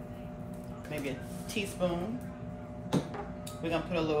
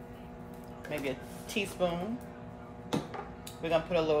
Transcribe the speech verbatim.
maybe a teaspoon. We're gonna put a little